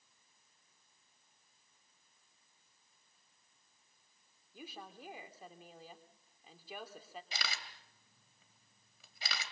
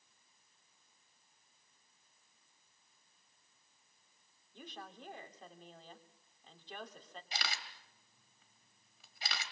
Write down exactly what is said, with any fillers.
You shall hear, said Amelia, and Joseph said...